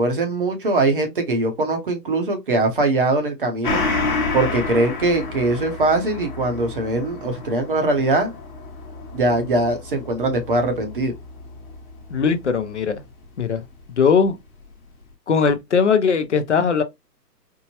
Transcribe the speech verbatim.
Esfuercen mucho. Hay gente que yo conozco incluso que ha fallado en el camino porque creen que, que eso es fácil y cuando se ven o se estrellan con la realidad, ya, ya se encuentran después arrepentidos. Luis, pero mira, mira, yo con el tema que, que estabas hablando.